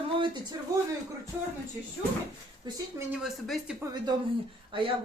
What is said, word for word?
Замовити червону, ікру чорну чи щуки, пишіть мені в особисті повідомлення. А я